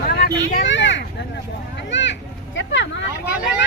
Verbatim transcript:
చెప్పా